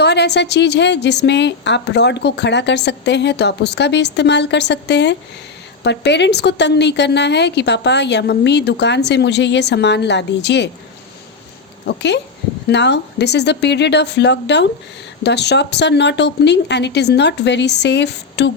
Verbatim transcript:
और ऐसा चीज़ है जिसमें आप रॉड को खड़ा कर सकते हैं, तो आप उसका भी इस्तेमाल कर सकते हैं। पर पेरेंट्स को तंग नहीं करना है कि पापा या मम्मी दुकान से मुझे ये सामान ला दीजिए। Okay, now this is the period of lockdown, the shops are not opening and it is not very safe to